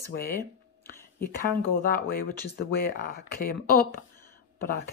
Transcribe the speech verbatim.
this way. You can go that way, which is the way I came up, but I